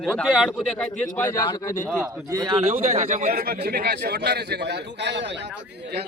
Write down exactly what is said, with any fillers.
कोणते अडकू काय तेच पाहिजे असं काही नाही. येऊ द्या त्याच्यामध्ये. तुम्ही काय सोडणारच आहे का? तू काय